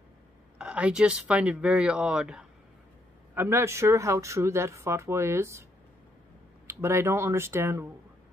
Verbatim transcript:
I just find it very odd. I'm not sure how true that fatwa is, but I don't understand